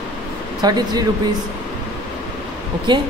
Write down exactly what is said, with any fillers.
thirty-three rupees. Okay.